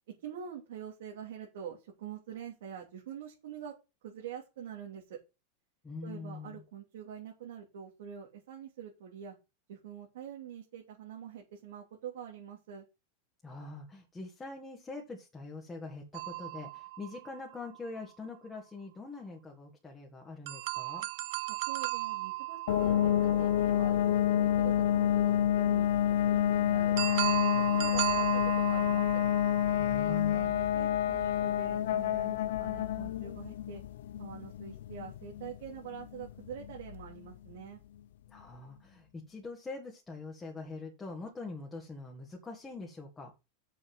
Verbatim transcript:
生き物の多様性が減ると食物連鎖や受粉の仕組みが崩れやすくなるんです。うー例えば、あるん。昆虫がいなくなると、それを餌にする鳥や受粉を頼りにしていた花も減ってしまうことがあります。ああ、実際に生物多様性が減ったことで、身近な環境や人の暮らしにどんな変化が起きた例があるんですか？例えば、水不足が減った地域では自給できる作物の増えて食べやすくなり、食料が余ったことがあります。うーまた、生物の影響で生息する魚や昆虫が減って、川の水質や生態系のバランスが崩れた例もありますね。ああ、一度生物多様性が減ると元に戻すのは難しいんでしょうか？